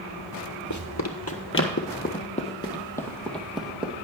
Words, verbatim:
(no speech)